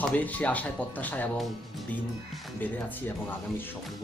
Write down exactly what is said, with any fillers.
হবে সে আশায় প্রত্যাশায় এবং দিন বেঁধে আছি এবং আগামী স্বপ্ন